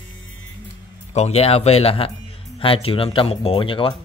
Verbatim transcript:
Còn dây a vê là hai triệu năm trăm một bộ nha các bác.